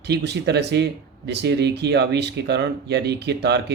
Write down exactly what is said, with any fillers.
ठीक उसी तरह से जैसे रेखीय आवेश के कारण या रेखीय तार के